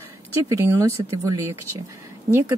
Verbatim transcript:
те переносят его легче. Некоторые